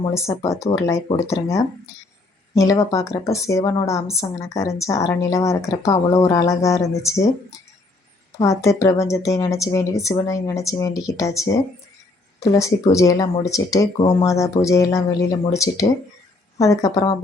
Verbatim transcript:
முழுசாக பார்த்து ஒரு லைக் கொடுத்துருங்க. நிலவை பார்க்குறப்ப சிவனோட அம்சம் எனக்கு அறிஞ்சு அரை நிலவாக இருக்கிறப்ப அவ்வளோ ஒரு அழகாக இருந்துச்சு. பார்த்து பிரபஞ்சத்தை நினச்சி வேண்டி சிவனை நினச்சி வேண்டிக்கிட்டாச்சு. துளசி பூஜையெல்லாம் முடிச்சுட்டு கோமாதா பூஜையெல்லாம் வெளியில் முடிச்சுட்டு அதுக்கப்புறமா